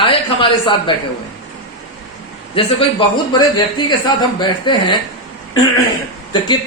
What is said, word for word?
नायक हमारे साथ बैठे हुए हैं। जैसे कोई बहुत बड़े व्यक्ति के साथ हम बैठते हैं तो कितने